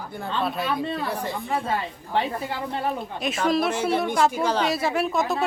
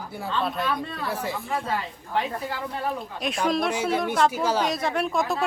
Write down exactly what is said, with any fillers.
এই সুন্দর সুন্দর কাপড় পেয়ে যাবেন কত